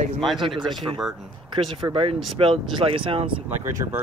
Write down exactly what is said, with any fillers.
Like, mine's under Christopher like, Burton. Christopher Burton, spelled just like it sounds. Like Richard Burton.